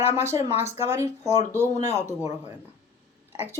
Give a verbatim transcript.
সারা মাসের মাস কাবারির ফর্দও মনে হয় অত বড় হয় না। অ্যাকচুয়ালি